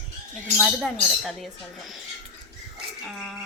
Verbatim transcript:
இன்னைக்கு மருதாணியோட கதையை சொல்கிறேன்.